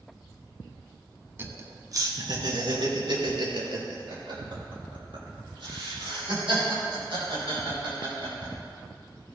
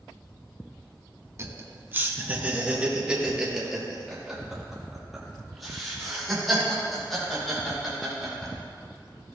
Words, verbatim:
(no speech)